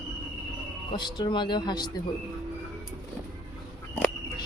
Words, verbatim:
কষ্টের মাঝেও হাসতে হবে।